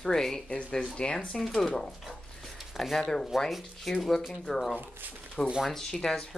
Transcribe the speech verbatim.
Three is this dancing poodle, another white, cute-looking girl who once she does her